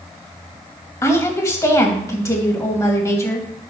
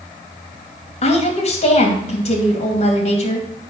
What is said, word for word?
"I understand," continued Old Mother Nature.